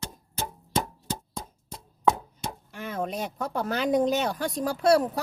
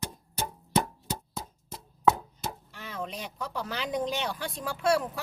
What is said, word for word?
อ้าวแลกพอประมาณนึงแล้วเฮาสิมาเพิ่ม